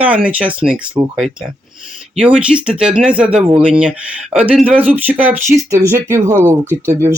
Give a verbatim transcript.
Та не часник, слухайте. Його чистити одне задоволення. Один-два зубчика обчистив, вже півголовки тобі.